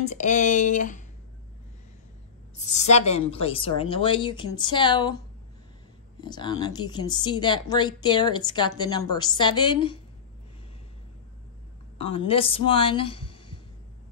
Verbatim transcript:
a seven placer. And the way you can tell is, I don't know if you can see that right there, it's got the number seven on this one.